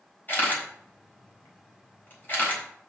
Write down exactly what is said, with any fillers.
(no speech)